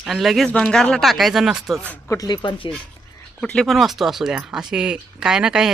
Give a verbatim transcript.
आणि लगेच भंगारला टाकायचं नसतंच कुठली पण चीज, कुठली पण वस्तू असू द्या, अशी काय ना काय